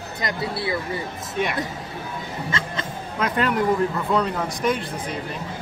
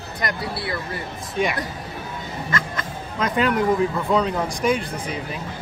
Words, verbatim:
Tapped into your roots. Yeah. My family will be performing on stage this evening.